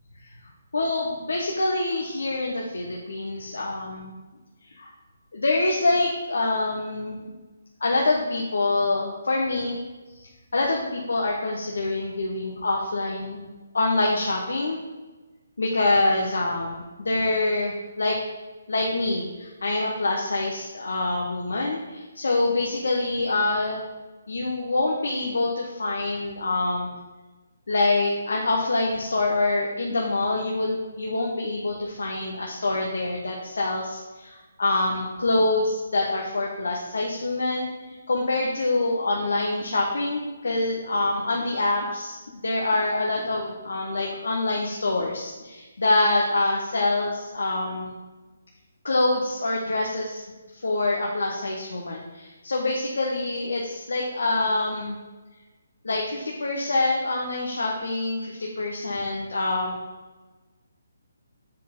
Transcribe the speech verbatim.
Well, basically here in the Philippines, um, there is like um a lot of people. For me, a lot of people are considering doing offline online shopping because um they're like like me. I am a plus size um woman. So basically uh you won't be able to find um like an offline store, or in the mall you won't you won't be able to find a store there that sells um clothes that are for plus size women compared to online shopping, because um on the apps there are a lot of um like online stores that uh sells um clothes or dresses for a plus size woman. So basically it's like um like fifty percent online shopping, fifty percent um